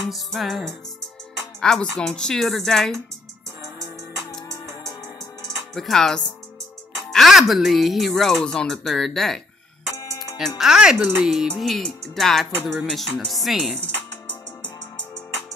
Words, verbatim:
It's fine. I was gonna chill today because I believe he rose on the third day. And I believe he died for the remission of sin.